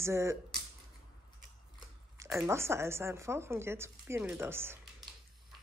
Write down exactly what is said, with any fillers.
Diese ein Wassereis einfach und jetzt probieren wir das.